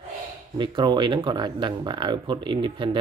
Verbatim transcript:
micro ấy nó còn ai đằng bảo output independent